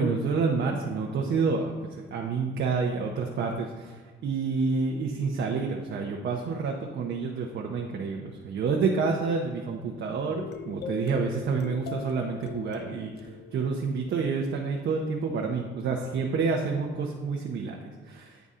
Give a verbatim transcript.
Bueno, eso era en marzo, ¿no? Tú has ido, pues, a Minca y a otras partes y, y sin salir, o sea, yo paso el rato con ellos de forma increíble. O sea, yo desde casa, desde mi computador, como te dije, a veces también me gusta solamente jugar y yo los invito y ellos están ahí todo el tiempo para mí. O sea, siempre hacemos cosas muy similares.